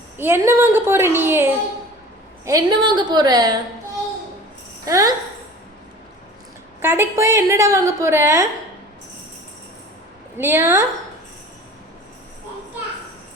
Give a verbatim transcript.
என்ன வாங்க போற நீ? என்ன வாங்க போற? கடைக்கு போய் என்னடா வாங்க போற லியா?